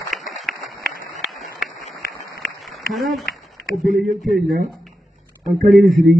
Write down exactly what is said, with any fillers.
Kanaaf obboleeyyan keenya kan kan inni